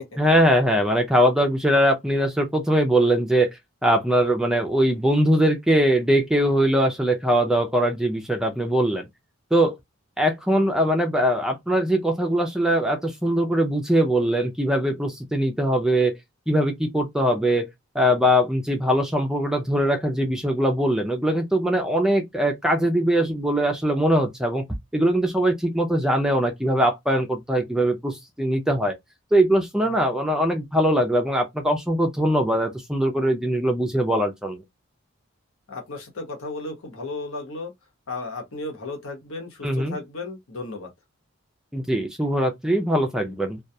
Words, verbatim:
হ্যাঁ, হ্যাঁ, হ্যাঁ। মানে খাওয়া-দাওয়ার বিষয়টা আপনি আসলে প্রথম এই বললেন যে, আপনার মানে ওই বন্ধুদেরকে ডেকে হইলেও আসলে খাওয়া-দাওয়া করার যে বিষয়টা আপনি বললেন। তো এখন আ মানে ব্যা আপনার যে কথাগুলো আসলে এত সুন্দর করে বুঝিয়ে বললেন, কিভাবে প্রস্তুতি নিতে হবে, কিভাবে কি করতে হবে, আ বা যে ভালো সম্পর্কটা ধরে রাখার যে বিষয়গুলা বললেন, ওগুলা কিন্তু মানে অনেক অ্যা কাজে দিবে আস বলে আসলে মনে হচ্ছে এবং এগুলো কিন্তু সবাই ঠিকমতো জানেও না। কিভাবে আপ্যায়ন করতে হয়, কিভাবে প্রস্তুতি নিতে হয়। তো এগুলো শুনে না মানে অনেক ভালো লাগলো এবং আপনাকে অসংখ্য ধন্যবাদ এত সুন্দর করে এই জিনিসগুলো বুঝিয়ে বলার জন্য। আপনার সাথে কথা বলেও খুব ভালো লাগলো। আ আপনিও ভালো থাকবেন, হু, সুস্থ হু। থাকবেন। ধন্যবাদ। জি, শুভরাত্রি। ভালো থাকবেন।